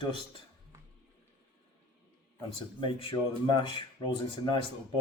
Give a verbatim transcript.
dust, and to make sure the mash rolls into nice little balls.